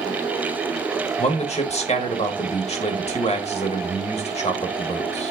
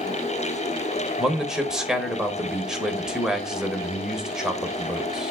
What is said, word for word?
Among the chips scattered about the beach lay the two axes that had been used to chop up the boats.